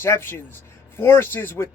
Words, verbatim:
exceptions. Forces with